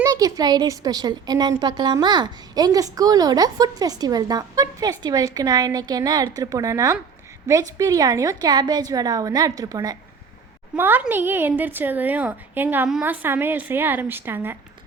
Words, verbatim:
இன்னைக்கு Friday special என்னன்னு பார்க்கலாமா? எங்கள் ஸ்கூலோட ஃபுட் ஃபெஸ்டிவல் தான். ஃபுட் ஃபெஸ்டிவலுக்கு நான் இன்றைக்கி என்ன எடுத்துகிட்டு போனேன்னா வெஜ் பிரியாணியும் கேபேஜ் வடாவும் தான் எடுத்துகிட்டு போனேன். மார்னிங்கே எந்திரிச்சதையும் எங்கள் அம்மா சமையல் செய்ய ஆரம்பிச்சிட்டாங்க.